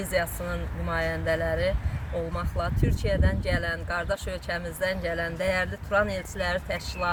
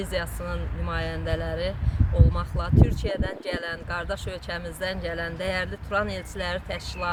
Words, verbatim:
Televiziyasının nümayəndələri olmaqla Türkiyədən gələn, qardaş ölkəmizdən gələn dəyərli Turan elçiləri təşkilatı